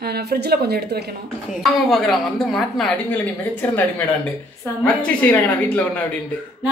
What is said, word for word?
ஃப்ரிட்ஜ்ல கொஞ்சம் எடுத்து வைக்கணும். ஆமா பாக்குறான் வந்து மாட்டின அடிமையில நீ மிகச்சிறந்த அடிமைடாண்டு வச்சு செய்யறாங்க நான் வீட்டுல ஒண்ணு அப்படின்ட்டு.